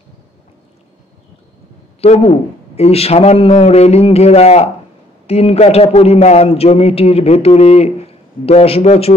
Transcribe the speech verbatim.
তবু এই সামান্য রেলিং ঘেরা তিন কাঠা পরিমাণ জমিটির ভেতরে দশ বছর